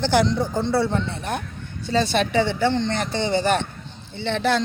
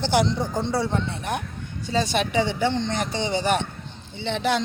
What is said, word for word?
கண்ட்ரோ control பண்ணல சில சட்ட திட்டம் உண்மையாக தேவைதான் இல்லாட்டா